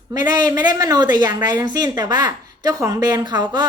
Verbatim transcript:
ไม่ได้ไม่ได้มโนแต่อย่างใดทั้งสิ้นแต่ว่าเจ้าของแบรนด์เขาก็